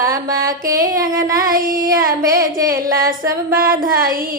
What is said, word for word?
मामा के अंगनाइया भेजेला सब बधाई।